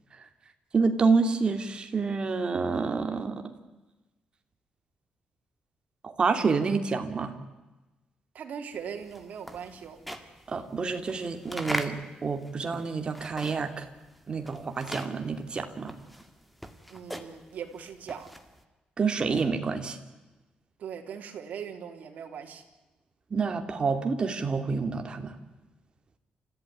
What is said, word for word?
这个东西是划水的那个桨吗？它跟雪类运动没有关系哦。呃，不是，就是那个我不知道那个叫 kayak 那个划桨的那个桨吗？嗯，也不是桨。跟水也没关系。对，跟水类运动也没有关系。那跑步的时候会用到它吗？